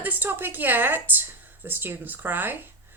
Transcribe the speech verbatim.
This topic yet, the students cry.